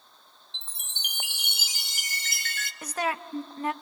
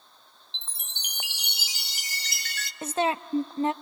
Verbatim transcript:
Is there no?